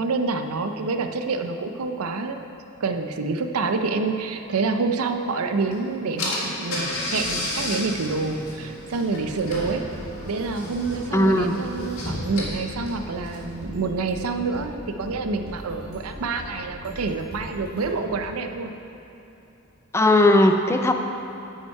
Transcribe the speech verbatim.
Nó đơn giản, nó với cả chất liệu nó cũng không quá cần phải xử lý phức tạp ấy, thì em thấy là hôm sau họ đã đến để họ hẹn khách đến để thử đồ, xong rồi để sửa đồ ấy. Đấy là hôm sau À, đến khoảng nửa ngày sau hoặc là một ngày sau nữa, thì có nghĩa là mình mà ở Hội An ba ngày là có thể là may được mấy bộ quần áo đẹp luôn. à, thế thật